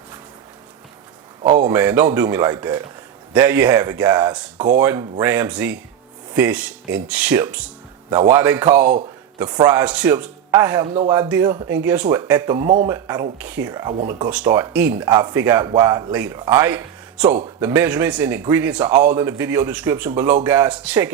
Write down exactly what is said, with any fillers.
Oh man, don't do me like that. There you have it, guys. Gordon Ramsay fish and chips. Now, why they call the fries chips, I have no idea. And guess what? At the moment, I don't care. I want to go start eating. I'll figure out why later. All right. So the measurements and ingredients are all in the video description below, guys. Check it.